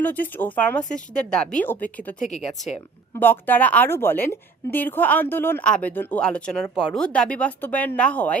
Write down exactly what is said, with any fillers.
লজিস্ট ও ফার্মাসিস্টদের দাবি উপেক্ষিত থেকে গেছে। বক্তারা আরও বলেন, দীর্ঘ আন্দোলন, আবেদন ও আলোচনার পরও দাবি বাস্তবায়ন না হওয়ায়